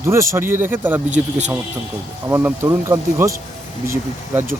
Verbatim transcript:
দূরে সরিয়ে রেখে তারা বিজেপিকে সমর্থন করবে। আমার নাম তরুণ কান্তি ঘোষ, বিজেপি রাজ্য